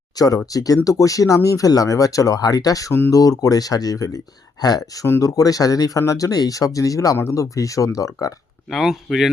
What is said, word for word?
চলো চিকেন তো কষিয়ে নামিয়ে ফেললাম, এবার চলো হাঁড়িটা সুন্দর করে সাজিয়ে ফেলি। হ্যাঁ, সুন্দর করে সাজিয়ে ফেলার জন্য এই সব জিনিসগুলো আমার কিন্তু ভীষণ দরকার। নাও বিরিয়ানি